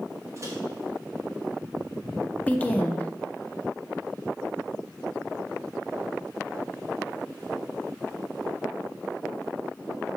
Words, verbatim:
Begin.